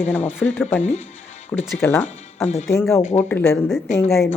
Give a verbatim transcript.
இதை நம்ம ஃபில்ட்ரு பண்ணி குடிச்சிக்கலாம். அந்த தேங்காய் ஓட்டிலிருந்து தேங்காய்